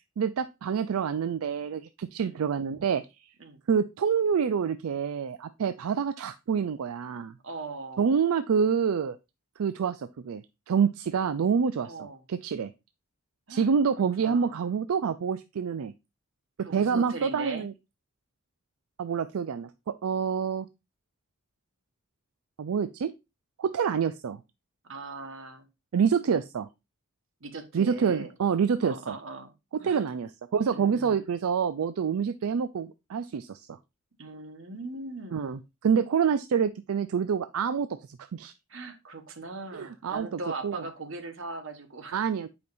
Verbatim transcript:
근데 딱 방에 들어갔는데, 객실에 들어갔는데, 응. 그 통유리로 이렇게 앞에 바다가 쫙 보이는 거야. 어. 정말 그, 그 좋았어, 그게. 경치가 너무 좋았어, 어. 객실에. 지금도 거기 한번 가보고, 또 가보고 싶기는 해. 그 배가 막 떠다니는, 아, 몰라, 기억이 안 나. 어, 아, 뭐였지? 호텔 아니었어. 아. 리조트였어. 리조트. 리조트, 어, 리조트였어. 어, 어, 어. 호텔은 아니었어. 거기서, 음. 거기서, 그래서 뭐도 음식도 해먹고 할 수 있었어. 음. 어. 근데 코로나 시절이었기 때문에 조리도가 아무것도 없었어, 거기. 그렇구나. 아무것도 없었고. 또 아빠가 고기를 사와가지고. 아니요.